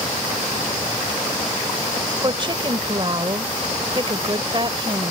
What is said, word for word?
For chicken pilau, pick a good fat ham.